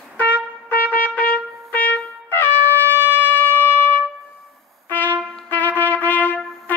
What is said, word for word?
(no speech)